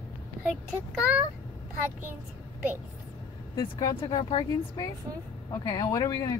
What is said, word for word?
Who took our parking space. This girl took our parking space? Mm-hmm. Okay, and what are we going to